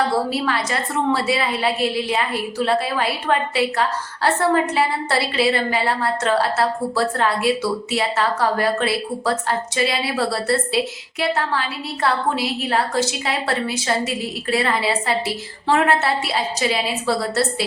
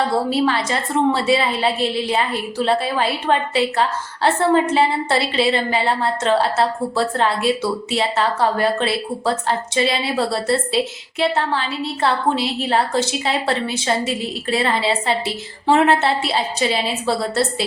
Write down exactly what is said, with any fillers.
अगं मी माझ्याच रूम मध्ये राहायला गेलेली आहे, तुला काही वाईट वाटतंय का असं म्हटल्यानंतर इकडे रम्याला मात्र आता खूपच राग येतो. ती आता काव्याकडे खूपच आश्चर्याने बघत असते की आता मानिनी काकूने हिला कशी काय परमिशन दिली इकडे राहण्यासाठी, म्हणून आता ती आश्चर्यानेच बघत असते.